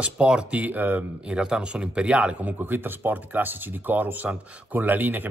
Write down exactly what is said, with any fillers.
trasporti, eh, in realtà non sono imperiali, comunque quei trasporti classici di Coruscant con la linea che